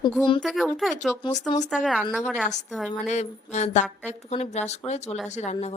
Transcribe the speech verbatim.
ঘুম থেকে উঠে চোখ মুছতে মুছতে আগে রান্নাঘরে আসতে হয়, মানে দাঁতটা একটুখানি ব্রাশ করে চলে আসি রান্নাঘরে।